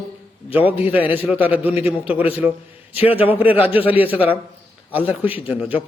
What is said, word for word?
জবাবদিহিতা এনেছিল, তারা দুর্নীতিমুক্ত করেছিল, সেটা জমা করে রাজ্য চালিয়েছে তারা আল্লাহর খুশির জন্য।